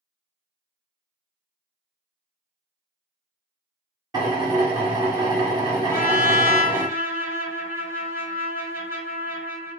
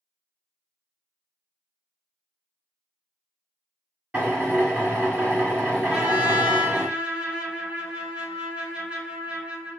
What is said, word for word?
(no speech)